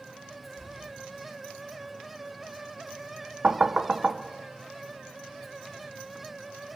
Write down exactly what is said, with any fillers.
(no speech)